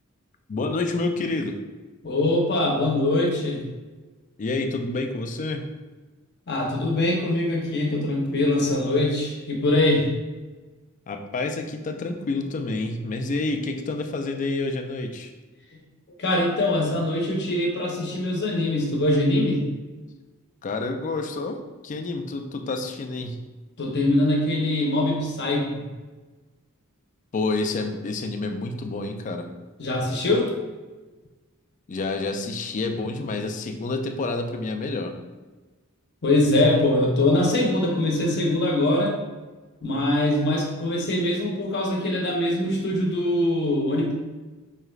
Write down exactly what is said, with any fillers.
Boa noite, meu querido. Opa, boa noite. E aí, tudo bem com você? Ah, tudo bem comigo aqui? Tô tranquilo essa noite. E por aí? A paz aqui tá tranquilo também. Mas e aí, o que que tu anda fazendo aí hoje à noite? Cara, então, essa noite eu tirei pra assistir meus animes. Tu gosta de anime? Cara, eu gosto. Ó. Que anime tu, tu tá assistindo aí? Tô terminando aquele Mob Psycho. Pô, esse, é- esse anime é muito bom, hein, cara? Já assistiu? Já, já assisti, é bom demais. A segunda temporada pra mim é a melhor. Pois é, pô, eu tô na segunda, comecei a segunda agora, mas, mas comecei mesmo por causa que ele é da mesmo estúdio do One Piece.